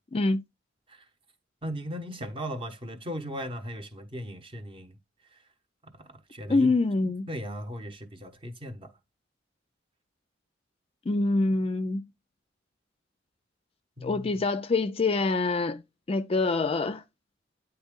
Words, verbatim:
嗯。那您那您想到了吗？除了咒之外呢，还有什么电影是您啊、觉得印象深嗯刻呀，或者是比较推荐的？嗯，我比嗯，较推荐那个。